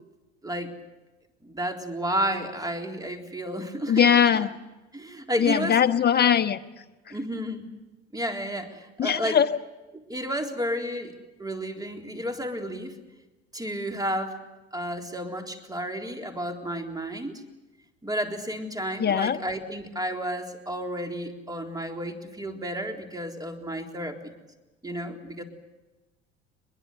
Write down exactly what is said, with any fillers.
Like that's why I I feel like Yeah, like it yeah, was. that's why. Mhm. Yeah, yeah, yeah. Uh, like it was very relieving. It was a relief to have uh, so much clarity about my mind, but at the same time, like Yeah. I think I was already on my way to feel better because of my therapy. You know, because